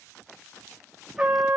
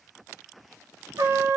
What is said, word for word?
(no speech)